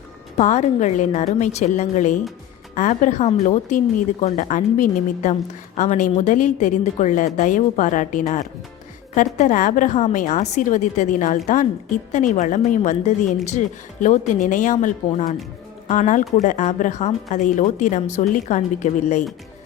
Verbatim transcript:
பாருங்கள் என் அருமை செல்லங்களே, ஆபிரகாம் லோத்தின் மீது கொண்ட அன்பின் நிமித்தம் அவனை முதலில் தெரிந்து கொள்ள தயவு பாராட்டினார். கர்த்தர் ஆபிரகாமை ஆசீர்வதித்ததினால்தான் இத்தனை வளமையும் வந்தது என்று லோத்து நினையாமல் போனான். ஆனால் கூட ஆபிரகாம் அதை லோத்திடம் சொல்லி காண்பிக்கவில்லை.